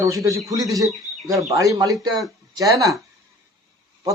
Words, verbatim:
রশি টসি খুলে দিছে, এবার বাড়ির মালিকটা চায় না